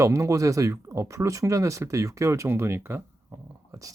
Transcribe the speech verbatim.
없는 곳에서 육, 어, 풀로 충전했을 때 육 개월 정도니까 어,